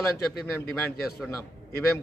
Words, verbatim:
అని చెప్పి మేము డిమాండ్ చేస్తున్నాం. ఇవేం